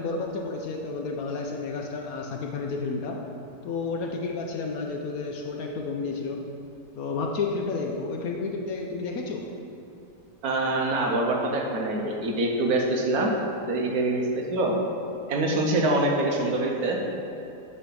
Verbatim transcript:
দরকার পড়েছে আমাদের বাংলা এসে মেগাস্টার সাকিব খানের যে ফিল্মটা, তো ওটা টিকিট পাচ্ছিলাম না যেহেতু ওদের শোটা একটু কম দিয়েছিল, তো ভাবছি ওই ফিল্মটা দেখবো। ওই ফিল্মটা তুমি তুমি দেখেছো? না, বরবারটা দেখা নাই, ঈদে একটু ব্যস্ত ছিলাম, ঈদে রিলিজ ছিল। এমনি শুনছি এটা অনেক থেকে সুন্দর হয়েছে।